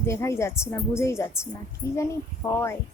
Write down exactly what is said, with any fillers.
দেখাই যাচ্ছে না, বুঝেই যাচ্ছে না, কি জানি হয়।